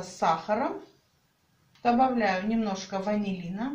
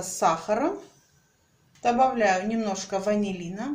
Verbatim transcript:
с сахаром. Добавляю немножко ванилина.